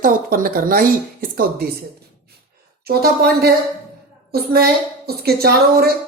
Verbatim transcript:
उत्पन्न करना ही इसका उद्देश्य है। चौथा पॉइंट है, उसमें उसके चारों ओर